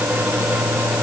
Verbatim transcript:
(no speech)